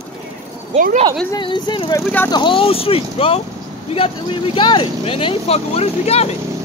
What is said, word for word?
Word up, this ain't, this ain't right. We got the whole street, bro. We got the, we, we got it, man. They ain't fucking with us. We got it.